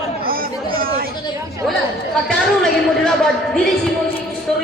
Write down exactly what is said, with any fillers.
Wala, pagkaroon lagi mo dila ba? Dili si mo si